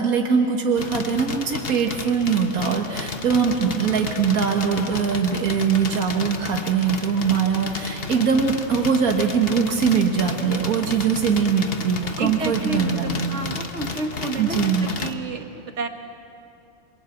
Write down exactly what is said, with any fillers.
Like हम कुछ और खाते हैं ना तो उनसे पेट फुल नहीं होता, और जब हम लाइक दाल और ये चावल खाते हैं तो हमारा एकदम हो जाता है कि भूख सी मिट जाती है, और चीज़ों से नहीं मिटती, कंफर्ट मिल जाता है। जी।